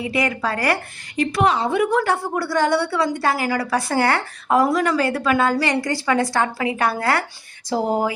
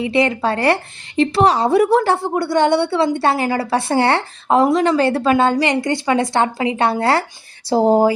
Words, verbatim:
கிட்டே இருப்பார். இப்போது அவருக்கும் டஃப் கொடுக்குற அளவுக்கு வந்துட்டாங்க என்னோடய பசங்க. அவங்களும் நம்ம எது பண்ணாலுமே என்கரேஜ் பண்ண ஸ்டார்ட் பண்ணிட்டாங்க. ஸோ